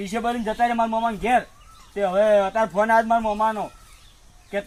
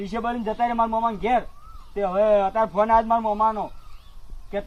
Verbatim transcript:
પૈસે ભરીને જતા રહે મારા મામા ઘેર તે હવે અત્યારે ફોન આજ મારા મામાનો કે